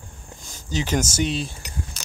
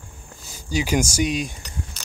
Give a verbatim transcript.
you can see